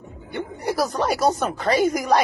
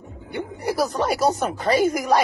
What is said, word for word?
You niggas like on some crazy like